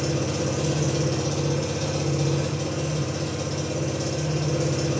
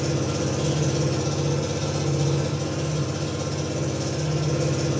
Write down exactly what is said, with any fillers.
(no speech)